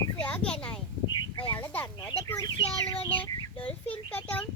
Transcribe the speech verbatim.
සොයා ගැනයි. ඔයාලා දන්නවද පුංචි යාළුවනේ ඩොල්ෆින් පැටවුන්